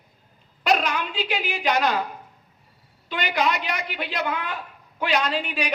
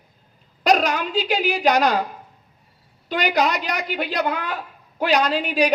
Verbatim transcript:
पर राम जी के लिए जाना तो ये कहा गया कि भैया वहां कोई आने नहीं देगा।